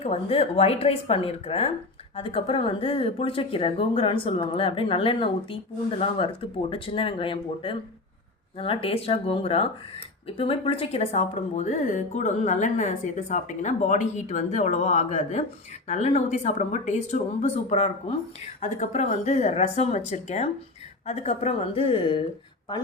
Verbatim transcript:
வந்து white rice பண்ணியிருக்கிறேன். அதுக்கப்புறம் வந்து புளிச்சக்கீரை கோங்குரான்னு சொல்லுவாங்களே, அப்படியே நல்லெண்ணெய் ஊற்றி பூண்டெல்லாம் வறுத்து போட்டு சின்ன வெங்காயம் போட்டு நல்லா டேஸ்ட்டாக கோங்குரா. எப்பவுமே புளிச்சக்கீரை சாப்பிடும்போது கூட வந்து நல்லெண்ணெய் சேர்த்து சாப்பிட்டிங்கன்னா பாடி ஹீட் வந்து அவ்வளோவா ஆகாது. நல்லெண்ணெய் ஊற்றி சாப்பிடும்போது டேஸ்ட்டும் ரொம்ப சூப்பராக இருக்கும். அதுக்கப்புறம் வந்து ரசம் வச்சுருக்கேன். அதுக்கப்புறம் வந்து